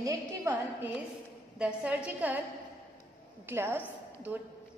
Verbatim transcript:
Elective one is the surgical gloves.